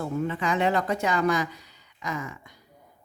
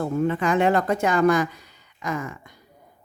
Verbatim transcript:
สมนะคะแล้วเราก็จะเอามาอ่า